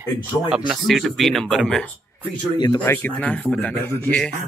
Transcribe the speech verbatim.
अपना seat B number में। ये तो भाई कितना है पता नहीं, ये